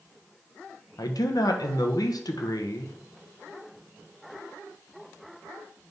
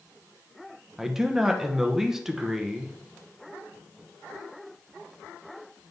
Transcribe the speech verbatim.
I do not in the least agree